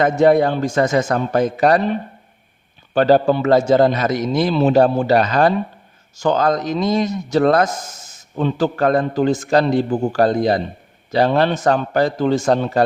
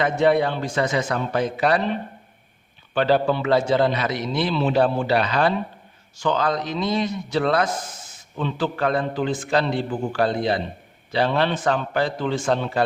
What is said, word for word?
saja yang bisa saya sampaikan pada pembelajaran hari ini. Mudah-mudahan soal ini jelas untuk kalian tuliskan di buku kalian. Jangan sampai tulisan kalian